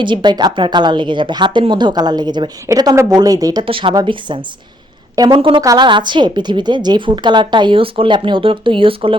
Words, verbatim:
জিব্বায় আপনার কালার লেগে যাবে, হাতের মধ্যেও কালার লেগে যাবে, এটা তো আমরা বলেই দিই, এটা তো স্বাভাবিক সেন্স। এমন কোনো কালার আছে পৃথিবীতে যে ফুড কালারটা ইউজ করলে আপনি অতিরিক্ত ইউজ করলে